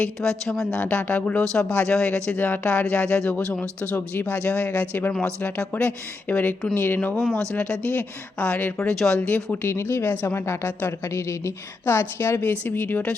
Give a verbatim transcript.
দেখতে পাচ্ছ আমার ডাঁটাগুলোও সব ভাজা হয়ে গেছে, ডাঁটা আর যা যা দেবো সমস্ত সবজি ভাজা হয়ে গেছে। এবার মশলাটা করে এবার একটু নেড়ে নেবো মশলাটা দিয়ে, আর এরপরে জল দিয়ে ফুটিয়ে নিলেই ব্যাস আমার ডাঁটার তরকারি রেডি। তো আজকে আর বেশি ভিডিওটা